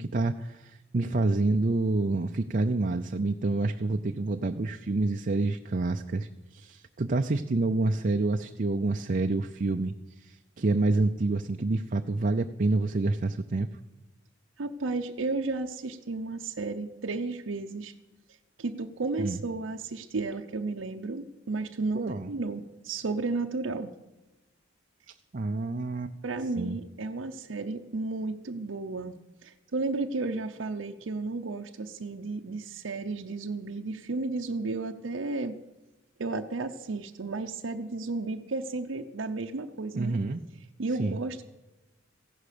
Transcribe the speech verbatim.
que tá me fazendo ficar animado, sabe? Então eu acho que eu vou ter que voltar para os filmes e séries clássicas. Tu tá assistindo alguma série ou assistiu alguma série ou filme que é mais antigo, assim, que de fato vale a pena você gastar seu tempo? Rapaz, eu já assisti uma série três vezes que tu Hum. começou a assistir ela, que eu me lembro, mas tu não Qual? terminou. Sobrenatural. Ah, Pra sim. mim é uma série muito boa. Tu lembra que eu já falei que eu não gosto assim de, de séries de zumbi, de filme de zumbi eu até eu até assisto, mas série de zumbi porque é sempre da mesma coisa, né? Uhum. E eu Sim. gosto